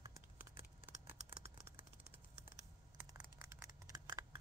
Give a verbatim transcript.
(no speech)